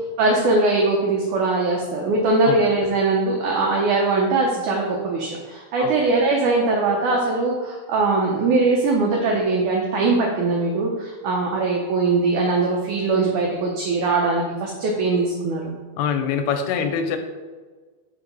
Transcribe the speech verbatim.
పర్సనల్‌గా ఈగోకి తీసుకోవడం అలా చేస్తారు. మీరు తొందరగా ఓకే. రియలైజ్ అయినందు ఆహ్, అయ్యారు అంటే అది చాలా గొప్ప విషయం. అయితే ఓకే. రియలైజ్ అయిన తర్వాత అసలు ఆహ్, మీరేసిన మొదటి అడుగేంటి? అంటే టైం పట్టిందా మీకు? ఆహ్, అరే! పోయింది అని అందులో ఫీల్‌లోంచి బయటకొచ్చి రావడానికి ఫస్ట్ స్టెప్ ఏం తీసుకున్నారు? అవునండి. నేను ఫస్ట్ ఆ ఇంటెన్షన్